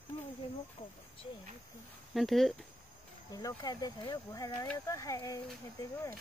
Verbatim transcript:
นั่นถือเดี๋ยวเราแค่เดินเที่ยวกูให้เราก็ให้ให้ไปด้วย